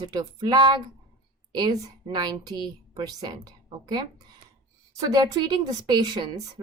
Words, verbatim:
positive flag is ninety percent. Okay, so they're treating these patients